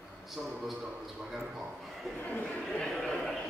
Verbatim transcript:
Some of us don't, that's why I got to qualify.